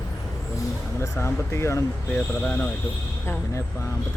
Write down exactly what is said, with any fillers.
നമ്മുടെ സാമ്പത്തികമാണ് പ്രധാനമായിട്ടും. പിന്നെ